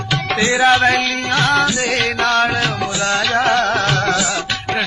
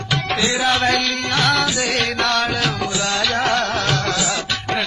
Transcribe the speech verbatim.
ਤੇਰਾ ਵੈਲੀਆਂ ਦੇ ਨਾਲ ਮੁਲਾਜ਼ਾ